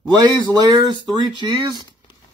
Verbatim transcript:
Lay's Layers three cheese.